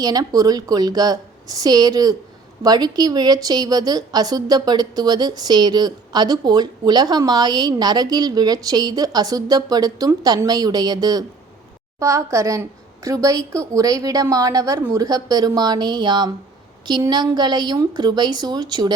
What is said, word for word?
என பொருள் கொள்க. சேறு வழுக்கி விழச் செய்வது, அசுத்தப்படுத்துவது சேறு. அதுபோல் உலக மாயை நரகில் விழச் செய்து அசுத்தப்படுத்தும் தன்மையுடையது. கிருபாகரன் கிருபைக்கு உறைவிடமானவர் முருகப்பெருமானேயாம். கிண்ணங்களையும் கிருபை சூழ் சுடரே